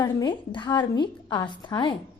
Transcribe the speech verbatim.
में धार्मिक आस्थाएं।